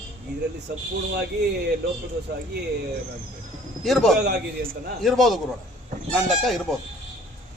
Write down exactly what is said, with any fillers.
ಇದರಲ್ಲಿ ಸಂಪೂರ್ಣವಾಗಿ ಲೋಪದೋಷವಾಗಿ ಇರಬಹುದು ಇರಬಹುದು ಗುರುಗಳ ನನ್ನ ಲೆಕ್ಕ ಇರಬಹುದು.